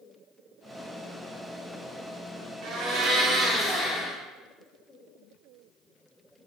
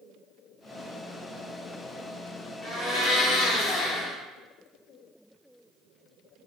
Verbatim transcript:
(no speech)